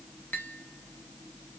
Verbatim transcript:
(no speech)